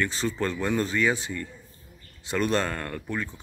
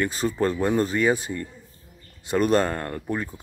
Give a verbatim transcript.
Bien, Jesús, pues buenos días y saluda al público.